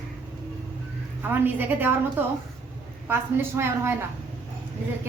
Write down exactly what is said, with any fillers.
আমার নিজেকে দেওয়ার মতো পাঁচ মিনিট সময় আমার হয় না নিজের